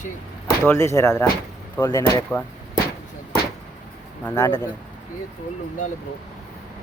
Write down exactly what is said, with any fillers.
తోలు తీసేరాదురా, తోలు తినరు ఎక్కువ. మన దాంట్లో తిన తోళ్ళు ఉండాలి బ్రో.